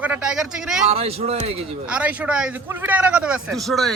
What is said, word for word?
Tiger চিংড়ি আড়াইশো টাকা কেজি ভাই, আড়াইশো টাকা কেজি। কুলফি ট্যাংরা কত বেচছেন? দুশো টাকা।